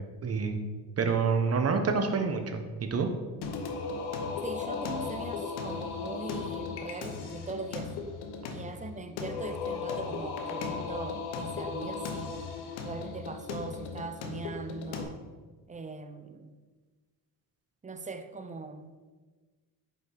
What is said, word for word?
Y, pero normalmente no sueño mucho. ¿Y tú? Sí, yo tengo sueños como muy reales, de todos los días. Y a veces me despierto y estoy un rato como queriendo discernir si realmente pasó, si estaba soñando. Em, no sé, es como